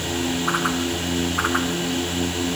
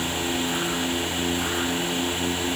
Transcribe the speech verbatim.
(no speech)